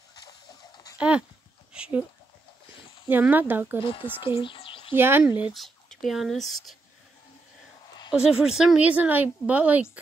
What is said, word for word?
Ah, shoot. Yeah, I'm not that good at this game. Yeah, I'm mid, to be honest. Also, for some reason, I bought, like,